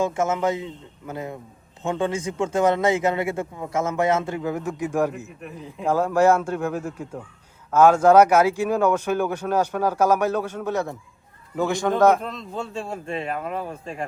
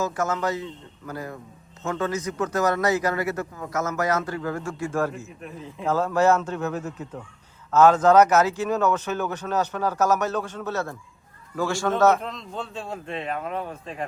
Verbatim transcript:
কালাম ভাই মানে ফোনটা রিসিভ করতে পারেন না, এই কারণে কিন্তু কালাম ভাই আন্তরিকভাবে দুঃখিত আর কি। কালাম ভাই আন্তরিকভাবে দুঃখিত। আর যারা গাড়ি কিনবেন অবশ্যই লোকেশনে আসবেন। আর কালাম ভাই লোকেশন বলে দেন। লোকেশনটা বলতে বলতে আমার অবস্থা